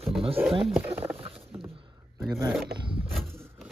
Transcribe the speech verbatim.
from this thing. Look at that.